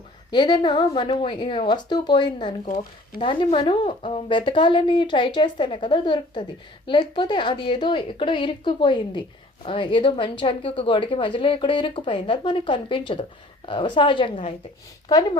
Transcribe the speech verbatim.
ఏదైనా మనము వస్తువు పోయిందనుకో దాన్ని మనం వెతకాలని ట్రై చేస్తేనే కదా దొరుకుతుంది. లేకపోతే అది ఏదో ఎక్కడో ఇరుక్కుపోయింది, ఏదో మంచానికి ఒక గోడకి మధ్యలో ఎక్కడో ఇరుక్కుపోయింది, అది మనకు కనిపించదు సహజంగా అయితే. కానీ